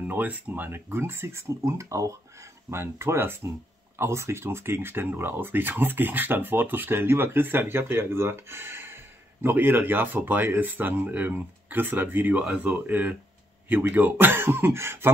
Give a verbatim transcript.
neuesten, meine günstigsten und auch meinen teuersten Ausrichtungsgegenstände oder Ausrichtungsgegenstand vorzustellen. Lieber Christian, ich habe dir ja gesagt, noch ehe das Jahr vorbei ist, dann ähm, kriegst du das Video, also äh, here we go.